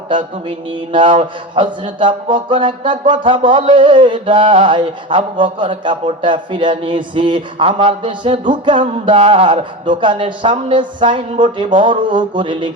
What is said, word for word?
তুমি নিয়ে নাও। হযরত আবু বকর একটা কথা বলে নাই, আবু বকর কাপড়টা ফিরে নিয়েছি। আমার দেশে দোকানদার দোকানের সামনে সাইনবোর্ডে বড় করে